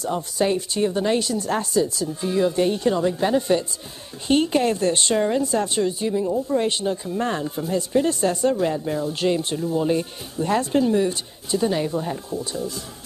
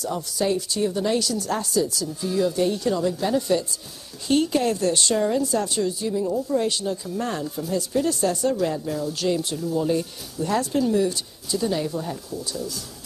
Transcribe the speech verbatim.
of safety of the nation's assets in view of their economic benefits. He gave the assurance after resuming operational command from his predecessor, Rear Admiral James Oluwole, who has been moved to the naval headquarters.